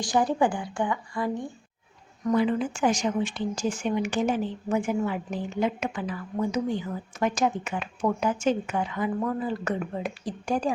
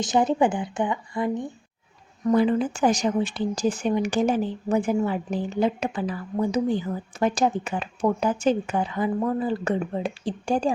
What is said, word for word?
विषारी पदार्थ आणि म्हणूनच अशा गोष्टींचे सेवन केल्याने वजन वाढणे, लठ्ठपणा, मधुमेह, त्वचा विकार, पोटाचे विकार, हार्मोनल गडबड इत्यादी